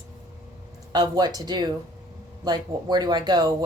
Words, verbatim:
of what to do. Like, where do I go?